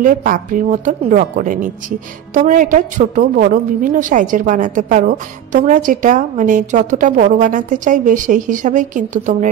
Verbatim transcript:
ফুলের পাপড়ির মতন ড্র করে নিচ্ছি। তোমরা এটা ছোট বড় বিভিন্ন সাইজের বানাতে পারো, তোমরা যেটা মানে যতটা বড় বানাতে চাইবে সেই হিসাবেই কিন্তু তোমরা